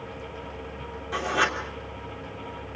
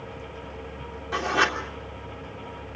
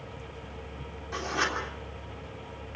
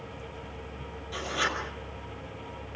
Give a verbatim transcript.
(no speech)